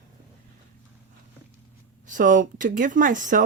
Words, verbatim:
So to give myself